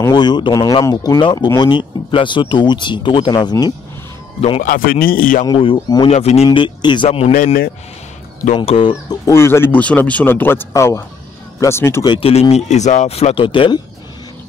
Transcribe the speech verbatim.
Ngoyo donc ngambo kuna bomoni place Touti tokota na avenue donc avenue Yangoyo moni avenue nde eza munene donc oyo za liboso na biso na droite awa place mituka etelemi eza Flat Hotel